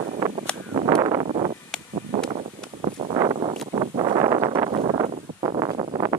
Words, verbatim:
(no speech)